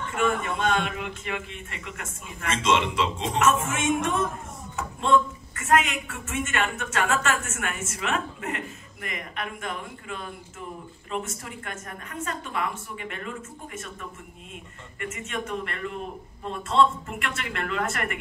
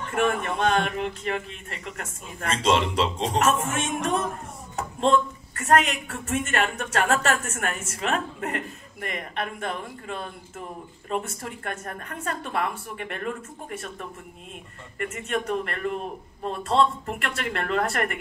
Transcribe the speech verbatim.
그런 영화로 기억이 될 것 같습니다. 부인도 아름답고. 아 부인도 뭐 그 사이에 그 부인들이 아름답지 않았다는 뜻은 아니지만 네, 네 아름다운 그런 또 러브 스토리까지 하는 항상 또 마음속에 멜로를 품고 계셨던 분이 드디어 또 멜로 뭐 더 본격적인 멜로를 하셔야 되겠.